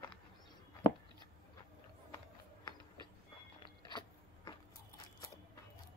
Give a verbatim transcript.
(no speech)